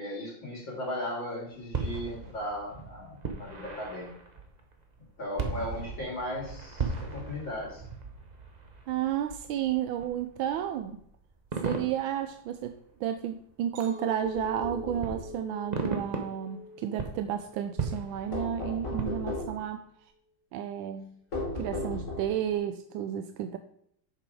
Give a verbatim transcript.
É isso, com isso que eu trabalhava antes de entrar na, na vida acadêmica. Então, é onde tem mais oportunidades. Ah, sim. Ou então, seria, acho que você deve encontrar já algo relacionado a, que deve ter bastante isso online, em, em relação a é, criação de textos, escrita